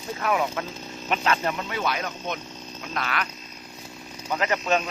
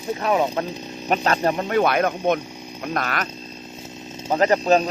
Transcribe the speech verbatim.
ไม่เข้าหรอกมันมันตัดเนี่ยมันไม่ไหวหรอกข้างบนมันหนามันก็จะเปลือง